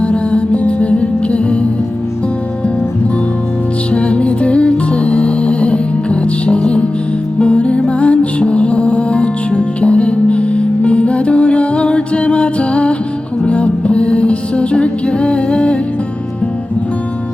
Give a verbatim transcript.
바람이 들게 잠이 들 때까지 문을 만져줄게. 네가 두려울 때마다 꼭 옆에 있어줄게.